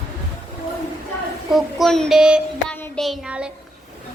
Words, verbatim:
കൊക്കുണ്ട്. ഇതാണ് ഡൈനാള്.